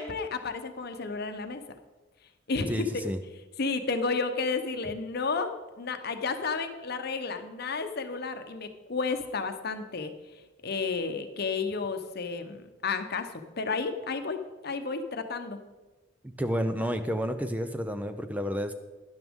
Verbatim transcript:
aparece con el celular en la mesa. Y sí, sí, sí. Sí, tengo yo que decirle, no, na, ya saben la regla, nada de celular, y me cuesta bastante eh, que ellos eh, hagan caso, pero ahí, ahí voy, ahí voy tratando. Qué bueno, no, y qué bueno que sigas tratándome, porque la verdad es